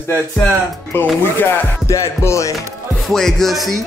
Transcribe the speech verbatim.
That time. Boom, we got that boy, Fuego C.